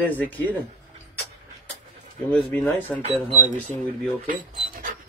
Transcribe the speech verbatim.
There's the kid. You must be nice and tell her everything will be okay.